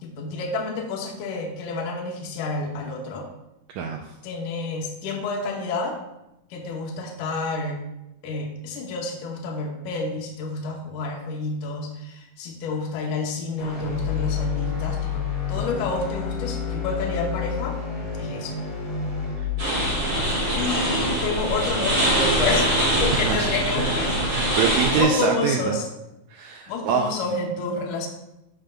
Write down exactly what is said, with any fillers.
tipo, directamente cosas que, que le van a beneficiar al, al otro. Claro. Tenés tiempo de calidad, que te gusta estar, eh, qué sé yo, si te gusta ver pelis, si te gusta jugar a jueguitos, si te gusta ir al cine o te gustan las salidas, tipo, todo lo que a vos te guste, ese tipo de calidad de pareja, es eso. Y tengo otro ejemplo, que no es lejos. Pero qué ¿Vos cómo interesante, ¿verdad? sos? ¿Vos cómo Ah, sos en tus relaciones?